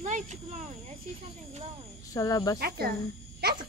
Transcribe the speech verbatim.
Light glowing. I see something glowing. Sa labas. That's a, that's a